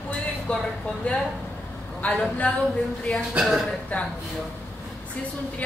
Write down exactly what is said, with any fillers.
pueden corresponder a los lados de un triángulo rectángulo. Si es un triángulo